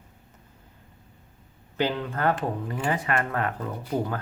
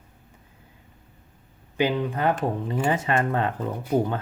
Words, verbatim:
เป็นพระผงเนื้อชานหมากหลวงปู่มหา